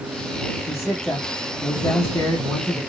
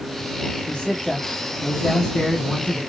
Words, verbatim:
She sits up, goes downstairs once a day.